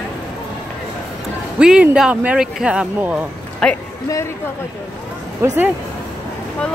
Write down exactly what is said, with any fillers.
We in the America Mall. Ay, America ko dyan. What's it?